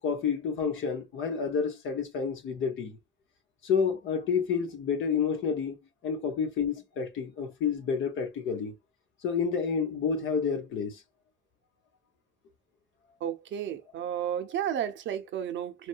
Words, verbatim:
coffee to function, while others satisfying with the tea. So uh, tea feels better emotionally, and coffee feels practic- uh, feels better practically. So in the end, both have their place. Okay. Uh, yeah, that's like uh, you know